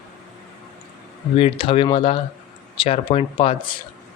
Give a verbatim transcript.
Width हवे मला चार पॉईंट पाच.